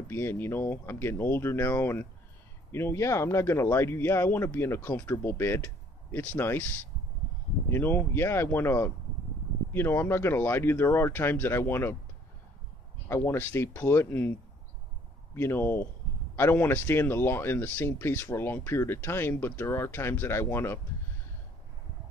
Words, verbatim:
be in, you know. I'm getting older now, and you know, yeah, I'm not gonna lie to you. Yeah, I want to be in a comfortable bed. It's nice, you know. Yeah, I want to, you know, I'm not gonna lie to you. There are times that I want to, I want to stay put, and you know, I don't want to stay in the long in the same place for a long period of time. But there are times that I want to,